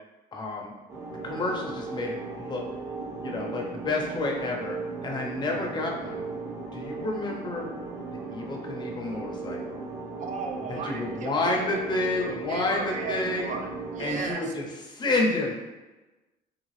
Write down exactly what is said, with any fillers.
Um, the commercials just made it look, you know, like the best toy ever, and I never got one. Do you remember the Evel Knievel motorcycle? Oh, That you I would it was wind the thing, wind the yeah, thing, it was. and you would Yes. just send him.